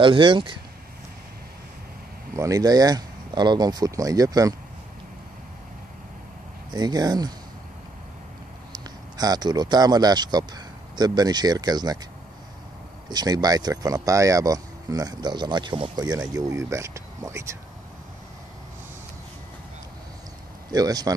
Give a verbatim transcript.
felhőnk, van ideje, alagon fut majd gyöpöm. Igen. Hátulról támadást kap, többen is érkeznek, és még bike-track van a pályába, na, de az a nagy homokkal jön egy jó übert majd. Jó, ezt már